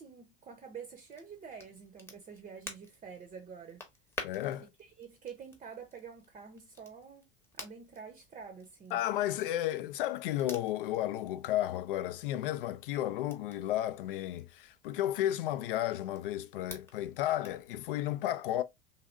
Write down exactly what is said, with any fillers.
assim, com a cabeça cheia de ideias, então, pra essas viagens de férias agora. É. Fiquei, fiquei tentada a pegar um carro e só adentrar a estrada, assim. Ah, mas é, sabe que eu, eu alugo o carro agora assim? É mesmo aqui eu alugo e lá também. Porque eu fiz uma viagem uma vez para a Itália e fui num pacote.